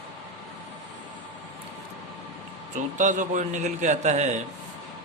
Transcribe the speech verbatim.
चौथा जो पॉइंट निकल के आता है